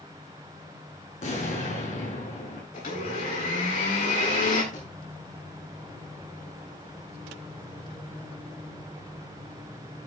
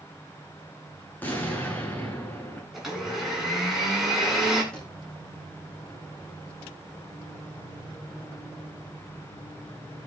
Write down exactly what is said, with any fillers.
(no speech)